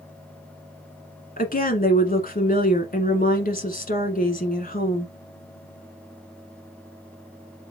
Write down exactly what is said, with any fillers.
Again, they would look familiar and remind us of stargazing at home.